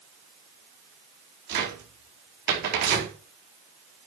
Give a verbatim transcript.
(no speech)